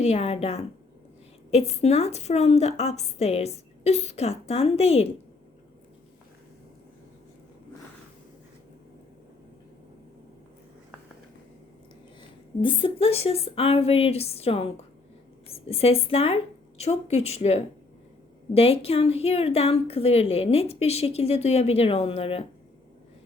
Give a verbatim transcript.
yerden. It's not from the upstairs. Üst kattan değil. The splashes are very strong. Sesler çok güçlü. They can hear them clearly. Net bir şekilde duyabilir onları.